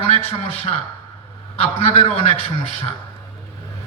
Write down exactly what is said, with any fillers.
অনেক সমস্যা, আপনাদেরও অনেক সমস্যা।